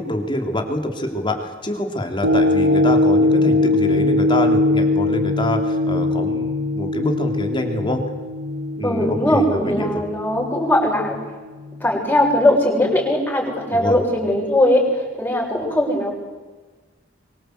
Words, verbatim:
đầu tiên của bạn, bước tập sự của bạn, chứ không phải là tại vì người ta có những cái thành tựu gì đấy nên người ta được nhảy vọt lên, người ta, ờ, có một cái bước thăng tiến nhanh, đúng không? Ừ, Ừm, đúng rồi, OK, là bởi vì mình là hiểu rồi. nó cũng, gọi là, phải theo cái lộ trình nhất định ấy, ai cũng phải theo Đúng cái rồi. lộ trình đấy thôi ấy, thế nên là cũng không thể nào